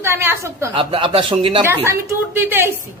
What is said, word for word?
আমি আসক্ত। আপনার সঙ্গীর নাম কি? আমি ট্যুর দিতে আইছি।